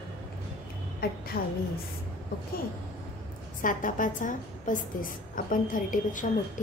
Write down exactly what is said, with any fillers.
अठ्ठावीस. ओके, साता पाचा पस्तीस. आपण थर्टीपेक्षा मोठी